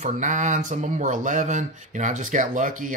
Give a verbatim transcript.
for nine, some of them were eleven. You know, I just got lucky.